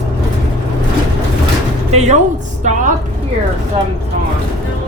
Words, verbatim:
They don't stop here sometimes.